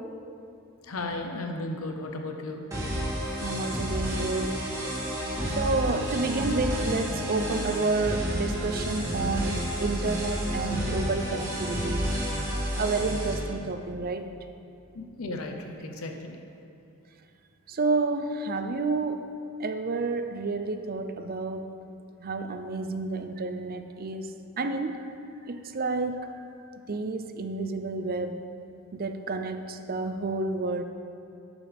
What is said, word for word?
Hi, I'm doing good. What about you? I'm also doing good. So, to begin with, let's open our discussion on internet and global connectivity. A very interesting topic, right? You're right, exactly. So, have you ever really thought about how amazing the internet is? I mean, it's like this invisible web that connects the whole world.